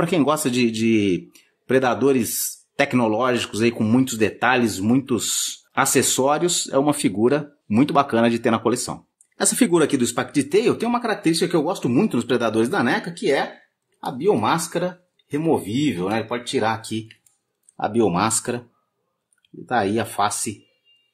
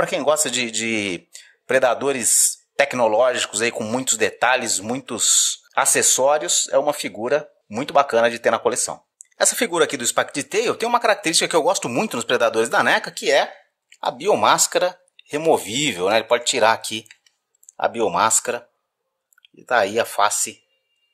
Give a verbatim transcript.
Para quem gosta de, de predadores tecnológicos aí com muitos detalhes, muitos acessórios, é uma figura muito bacana de ter na coleção. Essa figura aqui do Spike Detail tem uma característica que eu gosto muito nos predadores da NECA, que é a biomáscara removível, né? Ele pode tirar aqui a biomáscara e tá aí a face